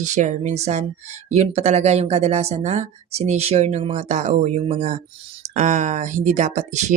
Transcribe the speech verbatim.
share. Minsan, yun pa talaga yung kadalasan na sinishare ng mga tao, yung mga uh, hindi dapat i-share.